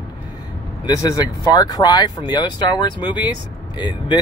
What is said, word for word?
This is a far cry from the other Star Wars movies. This